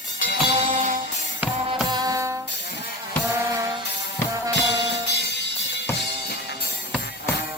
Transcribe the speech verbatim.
(no speech)